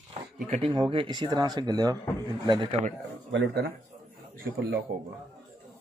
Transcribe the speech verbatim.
ये कटिंग हो गया। इसी तरह से गला लेदर का वेलवेट का ना इसके ऊपर लॉक होगा।